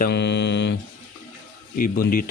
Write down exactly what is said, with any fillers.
Ang ibon dito.